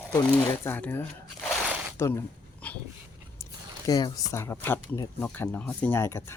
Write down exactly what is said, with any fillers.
ต้นนี้ก็จ้าเด้อต้นแก้วสารพัดนึกนกขันเนาะสิใหญ่กระถ